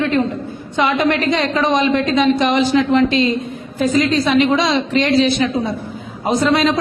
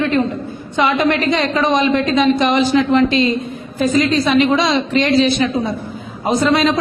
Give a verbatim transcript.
ఉంటుంది. సో ఆటోమేటిక్గా ఎక్కడో వాళ్ళు పెట్టి దానికి కావాల్సినటువంటి ఫెసిలిటీస్ అన్ని కూడా క్రియేట్ చేసినట్టున్నారు. అవసరమైనప్పుడు